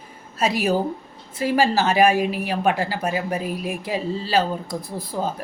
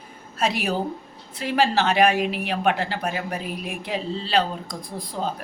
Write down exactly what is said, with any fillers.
ഹരി ഓം. ശ്രീമന്നാരായണീയം പഠന പരമ്പരയിലേക്ക് എല്ലാവർക്കും സുസ്വാഗതം.